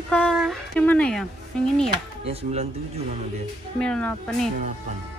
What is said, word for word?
Apa? Yang mana ya? Yang ini ya? Yang sembilan tujuh nama dia. sembilan delapan nih. sembilan delapan.